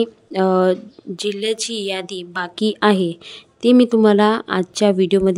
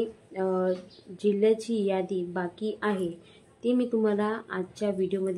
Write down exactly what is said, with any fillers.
जिल्ह्याची यादी बाकी आहे ती मी तुम्हाला आजच्या व्हिडिओमध्ये